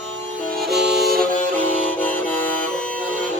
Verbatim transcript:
(no speech)